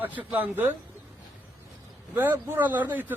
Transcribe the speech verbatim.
açıklandı ve buralarda